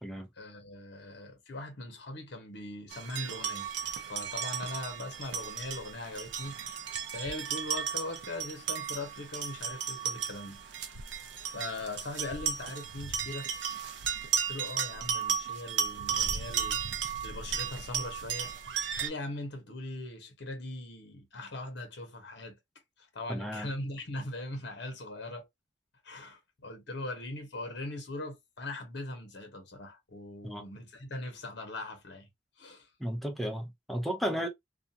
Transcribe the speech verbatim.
تمام. آه، في واحد من صحابي كان بيسمعني الأغنية، فطبعا أنا بسمع الأغنية الأغنية عجبتني، فهي بتقول وكا وكا this time for Africa ومش عارف ايه كل الكلام ده. فصاحبي قال لي أنت عارف مين شاكيرا؟ قلت له اه يا عم مش هي المغنية اللي بشرتها سمرا شوية؟ قال لي يا عم أنت بتقولي شاكيرا دي أحلى واحدة هتشوفها في حياتك. طبعا تمام. الكلام ده احنا فاهم عيال صغيرة. قلت له وريني، فوراني صورة، فأنا حبيتها من ساعتها بصراحة، اه ومن ساعتها نفسي أحضر لها حفلة يعني. منطقي. اه اتوقع ان هي